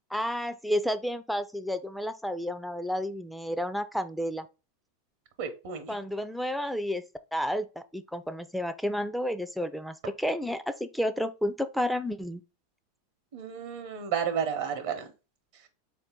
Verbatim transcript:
Ah, sí, esa es bien fácil, ya yo me la sabía, una vez la adiviné, era una candela. Juepuña. Cuando es nueva, di está alta y conforme se va quemando, ella se vuelve más pequeña, así que otro punto para mí. Mmm, bárbara, bárbara.